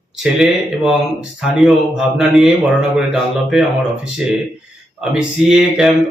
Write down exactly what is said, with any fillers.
ছেলে এবং স্থানীয় ভাবনা নিয়ে বরানগরের ডানলপে আমার অফিসে আমি সিএ ক্যাম্প